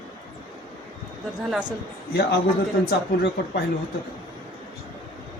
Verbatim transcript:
जर झालं असेल या अगोदर त्यांचा आपण रेकॉर्ड पाहिलं होतं का?